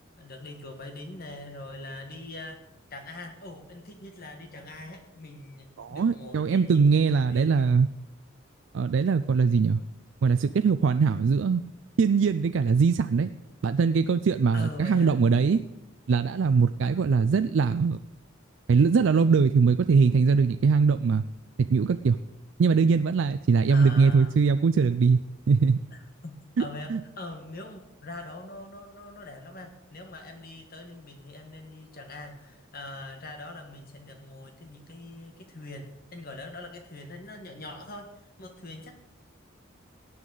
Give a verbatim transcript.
Được đi chùa Bái Đính nè, rồi là đi uh, Tràng An. Ồ, anh thích nhất là đi Tràng An ấy. Mình có, em từng nghe là đấy là ờ, đấy là gọi là gì nhỉ? Gọi là sự kết hợp hoàn hảo giữa thiên nhiên với cả là di sản đấy. Bản thân cái câu chuyện mà ờ, cái hang động ở đấy là đã là một cái gọi là rất là phải rất là lâu đời thì mới có thể hình thành ra được những cái hang động mà thạch nhũ các kiểu. Nhưng mà đương nhiên vẫn là chỉ là em à. được nghe thôi chứ em cũng chưa được đi. ờ, em, ờ, nếu ra đó nó nó nó, nó đẹp lắm em. Nếu mà em đi tới Ninh Bình thì em nên đi Tràng An. À, ra đó là mình sẽ được ngồi trên những cái cái thuyền. Anh gọi đó đó là cái thuyền nó nhỏ nhỏ thôi, một thuyền chắc